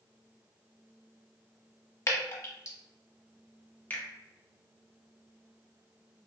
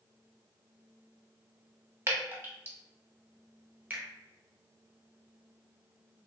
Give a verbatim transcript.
(no speech)